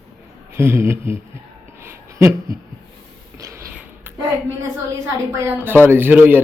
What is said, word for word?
मी नेसवली साडी पहिल्यांदा. Sorry zero year